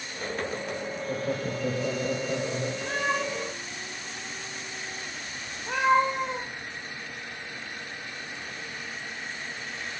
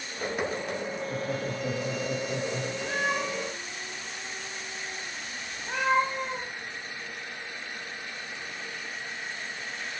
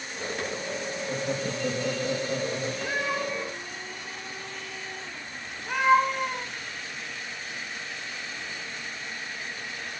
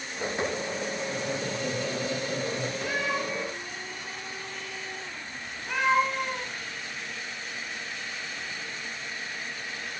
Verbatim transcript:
(no speech)